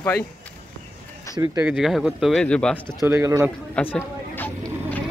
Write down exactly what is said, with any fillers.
ভাই সিভিকটাকে জিজ্ঞাসা করতে হবে যে বাসটা চলে গেল না আছে।